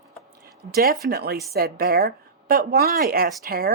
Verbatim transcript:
"Definitely," said Bear. "But why?" asked Hare.